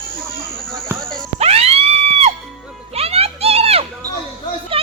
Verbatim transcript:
¡Ah! ¡Ya no tira!